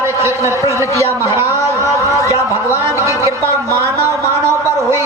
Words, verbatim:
एक ने प्रश्न किया, महाराज क्या भगवान की कृपा मानव मानव पर हुई